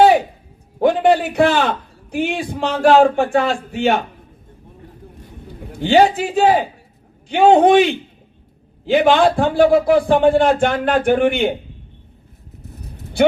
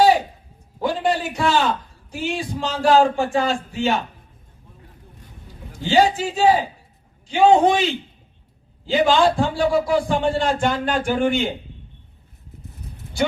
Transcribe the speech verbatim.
उनमें लिखा तीस मांगा और पचास दिया। ये चीजें क्यों हुई, ये बात हम लोगों को समझना जानना जरूरी है।